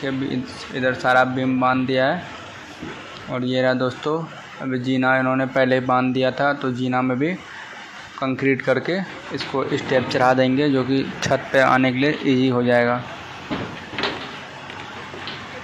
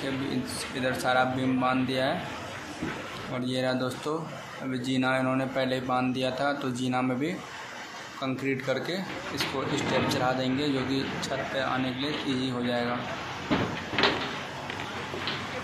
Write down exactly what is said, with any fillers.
इधर सारा बीम बांध दिया है। और ये रहा दोस्तों, अभी जीना इन्होंने पहले बांध दिया था, तो जीना में भी कंक्रीट करके इसको स्टेप चढ़ा देंगे, जो कि छत पे आने के लिए इजी हो जाएगा।